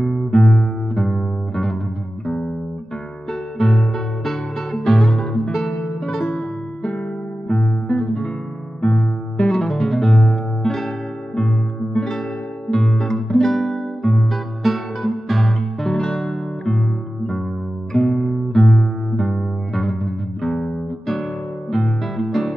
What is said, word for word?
(no speech)